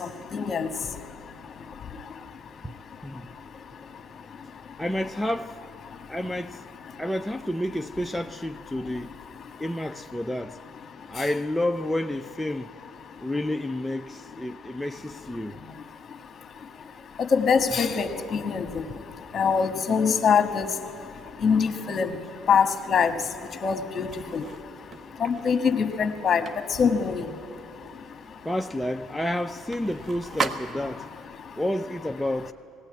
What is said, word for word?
something else. I might have, I might, I might have to make a special trip to the IMAX for that. I love when a film really immerses, it immerses you. But the best way to experience it. I also saw this indie film, Past Lives, which was beautiful. Completely different vibe, but so moving. Past life, I have seen the poster for that. What was it about?